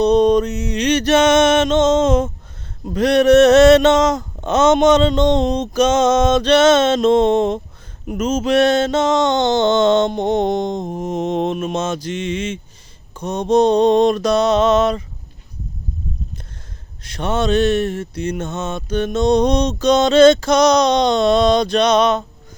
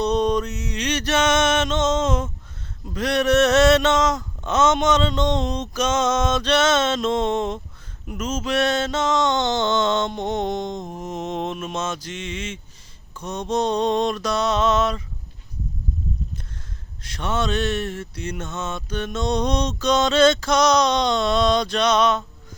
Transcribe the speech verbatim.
করি যেন ভেরে না আমার নৌকা যেন ডুবে না মন মাঝি খবরদার সাড়ে তিন হাত নৌকার খাজা